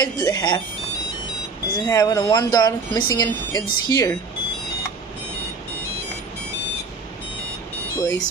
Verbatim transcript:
What does it have? Does it have a one dot missing and it's here? Place